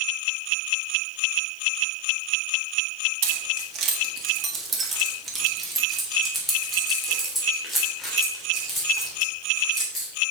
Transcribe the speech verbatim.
(no speech)